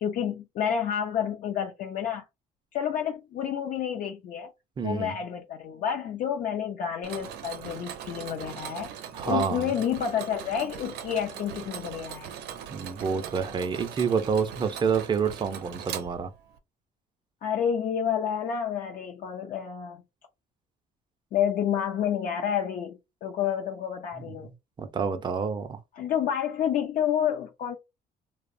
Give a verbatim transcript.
क्योंकि मैंने half girlfriend में ना, चलो मैंने पूरी मूवी नहीं देखी है, वो मैं हम्म। एडमिट कर रही हूँ, बट जो मैंने गाने में उसका जो भी सीन वगैरह है हाँ, उसमें भी पता चल रहा है कि उसकी एक्टिंग कितनी बढ़िया है। वो तो है ही। एक चीज बताओ, उसमें सबसे ज्यादा फेवरेट सॉन्ग कौन सा तुम्हारा? अरे ये वाला है ना, अरे कौन अ, मेरे दिमाग में नहीं आ रहा है अभी, रुको मैं तुमको बता रही हूँ। बताओ बताओ। जो बारिश में भीगते हो वो कौन